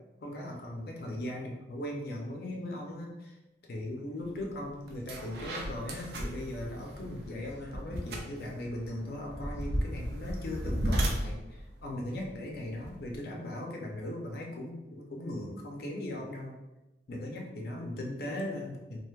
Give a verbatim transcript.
Con cái học học cái thời gian để mà quen dần với với ông á. Thì lúc trước ông người ta từ chối rồi á, thì bây giờ là ông cứ vực dậy ông lên ông nói chuyện với bạn bè bình thường thôi, ông coi như cái ngày hôm đó chưa từng có ngày. Ông đừng có nhắc tới ngày đó, vì tôi đảm bảo cái bạn nữ của bạn ấy cũng cũng ngượng không kém gì ông đâu. Đừng có nhắc gì đó, mình tinh tế lên.